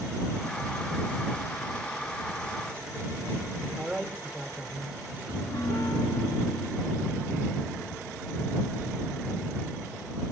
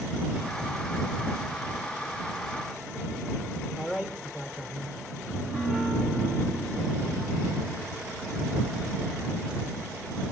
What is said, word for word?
Alright, got that now.